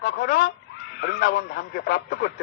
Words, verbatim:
কখনো বৃন্দাবন ধামকে প্রাপ্ত করতে